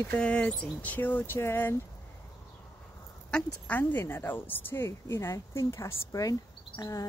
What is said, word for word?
birds, in children, and and in adults too. You know, think aspirin. Uh,